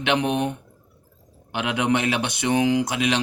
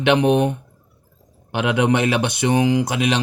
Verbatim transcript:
damo para daw mailabas yung kanilang